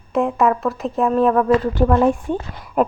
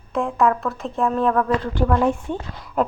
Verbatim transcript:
তারপর থেকে আমি এভাবে রুটি বানাইছি।